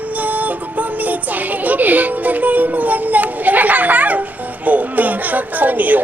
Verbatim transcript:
ก็บ่มีใจตกลงกันได้เหมือนนั้นหมูปิ้งฮักข้าวเหนียว